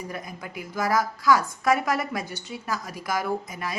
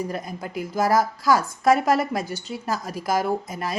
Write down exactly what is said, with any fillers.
એમ પટેલ દ્વારા ખાસ કાર્યપાલક મેજિસ્ટ્રેટના અધિકારો એનાયત